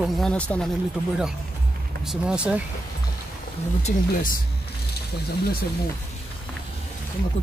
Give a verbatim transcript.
I'm gonna stand on him little brother. You see what I say? Everything blessed. It's a blessed move.